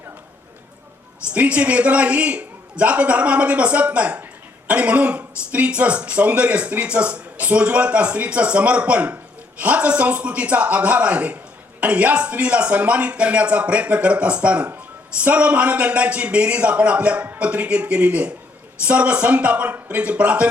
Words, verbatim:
स्त्रीची वेदना ही जात धर्मामध्ये बसत नाही आणि म्हणून स्त्रीचं सौंदर्य, स्त्रीचं सोज्वळता, स्त्रीचं समर्पण हाच संस्कृतीचा आधार आहे आणि या स्त्रीला सन्मानित करण्याचा प्रयत्न करत असताना सर्व मानदंडांची बेरीज आपण आपल्या पत्रिकेत केलेली आहे. सर्व संत आपण प्रार्थना